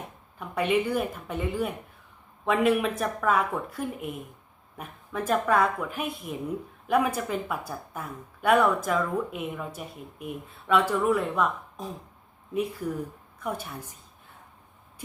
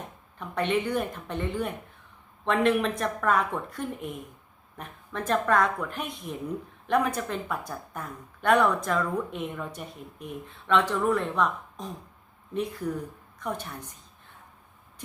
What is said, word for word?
ทำไปเรื่อยๆทำไปเรื่อยๆวันหนึ่งมันจะปรากฏขึ้นเองนะมันจะปรากฏให้เห็นแล้วมันจะเป็นปัจจัตตังแล้วเราจะรู้เองเราจะเห็นเองเราจะรู้เลยว่าอ๋อนี่คือเข้าฌานสี่